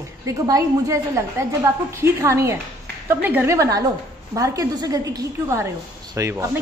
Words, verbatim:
देखो भाई, मुझे ऐसा लगता है जब आपको खीर खानी है तो अपने घर में बना लो, बाहर के दूसरे घर की खीर क्यों खा रहे हो? सही बात।